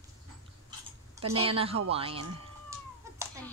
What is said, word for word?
Banana Hawaiian.